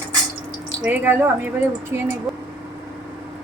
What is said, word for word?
হয়ে গেল, আমি এবারে উঠিয়ে নেব।